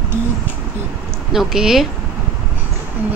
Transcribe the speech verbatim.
D three. Okay.